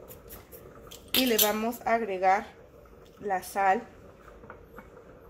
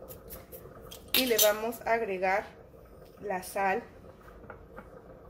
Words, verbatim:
Y le vamos a agregar la sal.